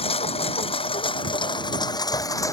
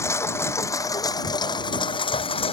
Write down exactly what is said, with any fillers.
(no speech)